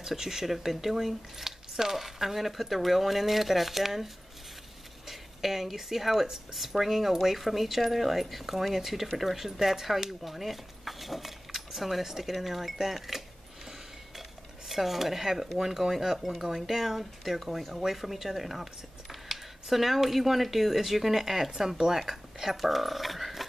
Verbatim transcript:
That's what you should have been doing. So I'm going to put the real one in there that I've done. And you see how it's springing away from each other, like going in two different directions? That's how you want it. So I'm going to stick it in there like that. So I'm going to have it one going up, one going down. They're going away from each other in opposites. So now what you want to do is you're going to add some black pepper.